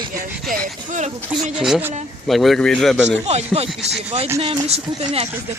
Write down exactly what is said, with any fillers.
Igen, teljes. Föl, akkor kimegyek vele. Meg vagyok védve benne. Vagy, vagy pisi, vagy nem, és akkor utána elkezdek